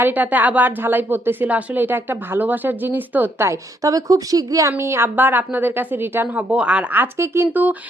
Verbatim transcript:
শাড়িটাতে আবার ঝালাই পড়তেছিল। আসলে এটা একটা ভালোবাসার জিনিস তো তাই। তবে খুব শীঘ্রই আমি আবার আপনাদের কাছে রিটার্ন হব। আর আজকে কিন্তু